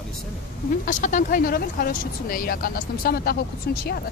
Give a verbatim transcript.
Աշխատանքային օրով էլ քարոզչություն է իրականացնում, սա մտահոգություն չի առ